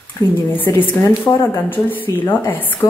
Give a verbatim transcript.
Quindi mi inserisco nel foro, aggancio il filo, esco